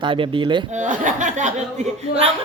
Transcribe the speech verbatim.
ตายแบบดีเลยตายแบบดี